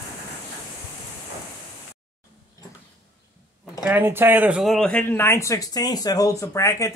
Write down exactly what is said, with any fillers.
Okay, I can tell you there's a little hidden nine sixteenths that holds the bracket